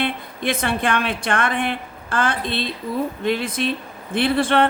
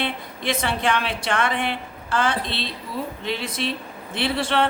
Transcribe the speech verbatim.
ये संख्या में चार हैं। अ, इ, उ, ऋ, ऋषि दीर्घ स्वर,